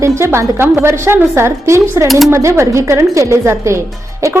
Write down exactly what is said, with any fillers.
त्यांचे बांधकाम वर्षानुसार तीन श्रेणींमध्ये वर्गीकरण केले जाते.